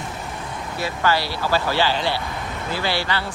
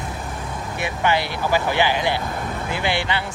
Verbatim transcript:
เกณฑ์ไปเอาไปเขาใหญ่นั่นแหละนี่ไปนั่ง